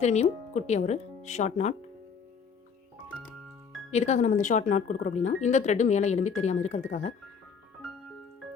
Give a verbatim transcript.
திரும்பியும் குட்டியாக ஒரு ஷார்ட் நாட். எதுக்காக நம்ம இந்த ஷார்ட் நாட் கொடுக்குறோம் அப்படின்னா இந்த த்ரெட்டு மேலே எலும்பி தெரியாமல் இருக்கிறதுக்காக.